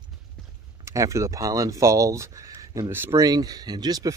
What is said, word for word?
after the pollen falls in the spring and just before